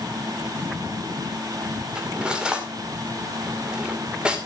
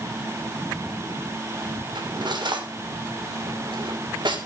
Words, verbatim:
(no speech)